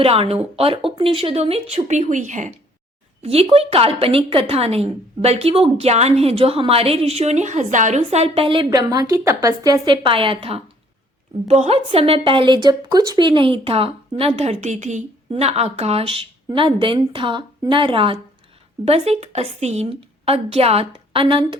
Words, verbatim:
पुराणों और उपनिषदों में छुपी हुई है। ये कोई काल्पनिक कथा नहीं, बल्कि वो ज्ञान है जो हमारे ऋषियों ने हजारों साल पहले ब्रह्मा की तपस्या से पाया था। बहुत समय पहले, जब कुछ भी नहीं था, न धरती थी, न आकाश, न दिन था, न रात, बस एक असीम, अज्ञात, अनंत